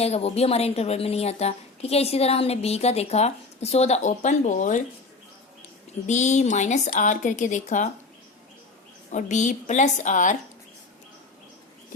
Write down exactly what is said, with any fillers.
आएगा वो भी हमारे इंटरवल में नहीं आता। ठीक है, इसी तरह हमने बी का देखा, so the open ball B minus are करके देखा और बी प्लस आर